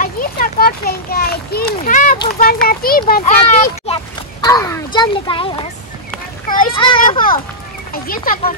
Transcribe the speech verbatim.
अजी शॉर्ट पहन के आई थी। हाँ वो बरसाती बरसाती जब लगाए बस। ये शॉर्ट